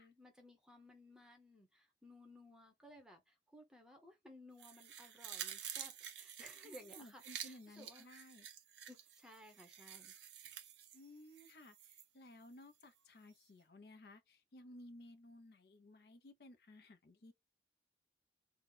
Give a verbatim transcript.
มันจะมีความมันๆนัวๆก็เลยแบบพูดไปว่าโอ๊ยมันนัวมันอร่อยมันแซ่บ อย่างเงี้ยค่ะเป็นอย่างนั้นก็ได้ใช่ค่ะใช่อืมค่ะแล้วนอกจากชาเขียวเนี่ยนะคะยังมีเมนูไหนอีกไหมที่เป็นอาหารที่